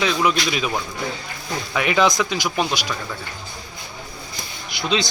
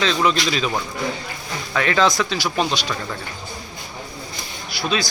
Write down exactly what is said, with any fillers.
এগুলো কিন্তু নিতে পারবেন। আর এটা আছে তিনশো পঞ্চাশ টাকা। দেখেন শুধু